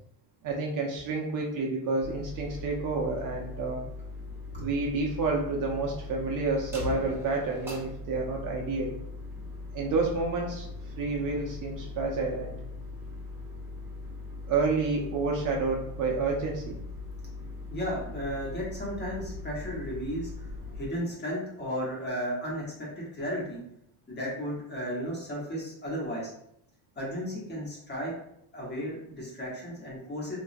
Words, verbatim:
I think can shrink quickly because instincts take over, and uh, we default to the most familiar survival pattern, even if they are not ideal. In those moments, free will seems fragile and early overshadowed by urgency. Yeah, uh, yet sometimes pressure reveals hidden strength or uh, unexpected clarity that would, uh, you know, surface otherwise. Urgency can strip away distractions and forces